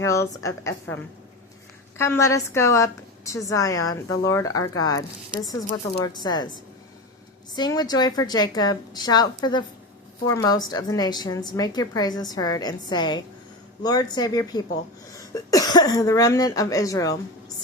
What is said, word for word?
hills of Ephraim. Come, let us go up to Zion, the Lord our God. This is what the Lord says. Sing with joy for Jacob, shout for the foremost of the nations, make your praises heard, and say, Lord, save your people, the remnant of Israel.